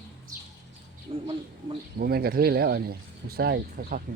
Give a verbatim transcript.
มันมันมันบ่แม่นกระเทยแล้วอันนี้ผู้ชายคักๆ